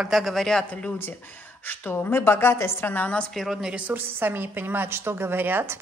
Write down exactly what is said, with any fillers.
Когда говорят люди, что мы богатая страна, у нас природные ресурсы, сами не понимают, что говорят.